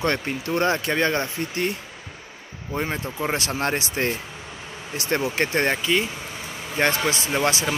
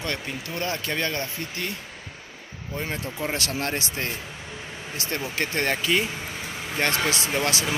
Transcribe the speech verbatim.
de pintura, aquí había graffiti. Hoy me tocó resanar este, este boquete de aquí. Ya después le voy a hacer